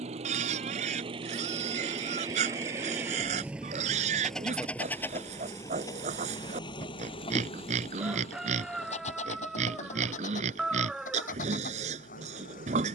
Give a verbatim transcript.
(no speech)